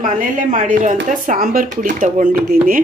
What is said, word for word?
ಮನೆಯಲ್ಲೇ ಮಾಡಿರೋಂಥ ಸಾಂಬಾರು ಪುಡಿ ತಗೊಂಡಿದ್ದೀನಿ.